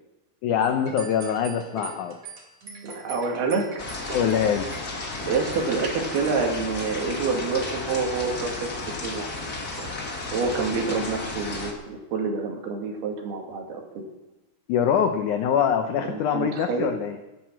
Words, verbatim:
يا عم طب يلا انا عايز اسمعها أصلاً. اقول انا. قولها لي. لسه في الاخر طلع ان ادوارد نورتون هو هو بروفيسور ستون، وهو كان بيضرب نفسه وكل ده لما كانوا بيفايتوا مع بعض او كده. يا راجل يعني هو في الاخر طلع مريض نفسي متخيل؟ ولا ايه؟